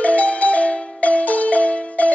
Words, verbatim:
(no speech)